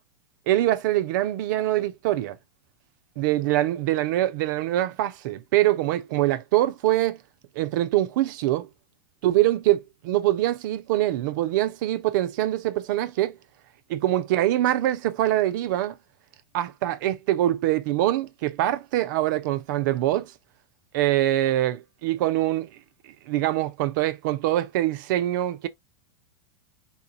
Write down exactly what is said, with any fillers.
Él iba a ser el gran villano de la historia, de, de la, de, la nueva, de la nueva fase, pero como, es, como el actor fue, enfrentó un juicio, tuvieron que, no podían seguir con él, no podían seguir potenciando ese personaje, y como que ahí Marvel se fue a la deriva hasta este golpe de timón que parte ahora con Thunderbolts, eh, y con un, digamos, con todo, con todo este diseño que